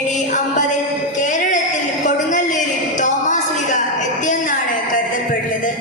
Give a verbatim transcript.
അമ്പതിൽ കേരളത്തിൽ കൊടുങ്ങല്ലൂരിൽ തോമാശ്ലീഹ എത്തിയെന്നാണ് കരുതപ്പെടുന്നത്.